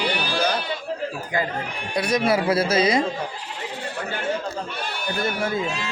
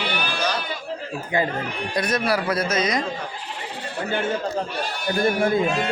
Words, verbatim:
ఎట్లా చెప్పినారు జత ఎట్లా చెప్పినారు